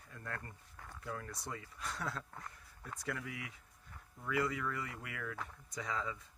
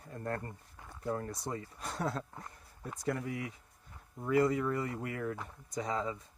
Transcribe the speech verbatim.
and then going to sleep. It's going to be really, really weird to have